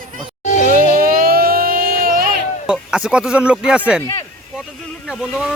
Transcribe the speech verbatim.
আচ্ছা, কতজন লোক নিয়ে আসছেন? কতজন লোক না বন্ধু